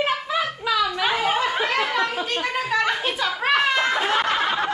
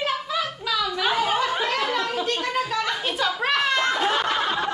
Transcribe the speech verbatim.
Prank namin! Kaya lang, hindi ka nagalit. It's a prank!